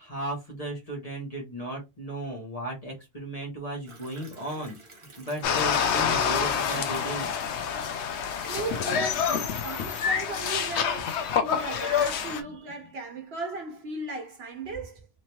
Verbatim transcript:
Half the student did not know what experiment was going on, but they still wrote the reading. Yes, and some students actually look at chemicals and feel like scientists.